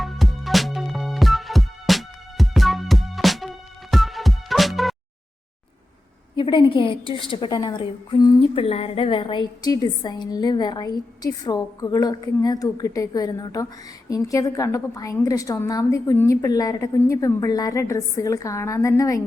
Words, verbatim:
ഇവിടെ എനിക്ക് ഏറ്റവും ഇഷ്ടപ്പെട്ട എന്നാണെന്നറിയോ, കുഞ്ഞു പിള്ളേരുടെ വെറൈറ്റി ഡിസൈനിൽ വെറൈറ്റി ഫ്രോക്കുകളൊക്കെ ഇങ്ങനെ തൂക്കിയിട്ടേക്ക് വരുന്നു കേട്ടോ. എനിക്കത് കണ്ടപ്പോൾ ഭയങ്കര ഇഷ്ടം. ഒന്നാമത് ഈ കുഞ്ഞു പിള്ളേരുടെ കുഞ്ഞു പെൺപിള്ളേരുടെ ഡ്രസ്സുകൾ കാണാൻ തന്നെ ഭയങ്കര